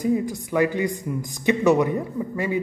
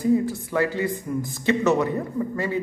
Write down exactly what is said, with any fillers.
See, it is slightly skipped over here, but maybe